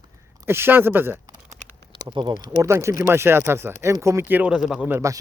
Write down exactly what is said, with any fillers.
E şansı bize. Baba baba. Oradan kim kim aşağıya atarsa. En komik yeri orası bak Ömer. Bak